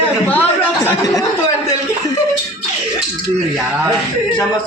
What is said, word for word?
Wow, nakasakit mo to, Andel. Durian. Sama